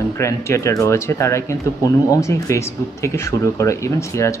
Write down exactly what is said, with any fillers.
grand theatre রয়েছে তারা কিন্তু কোনো অংশেই ফেসবুক থেকে শুরু করে ইভেন সিরাজ